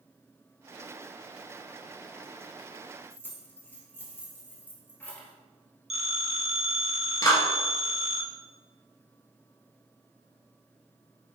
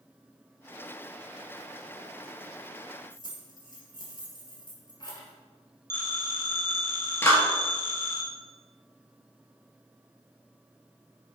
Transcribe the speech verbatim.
(no speech)